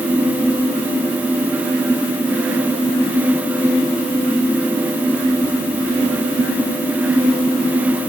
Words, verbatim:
(no speech)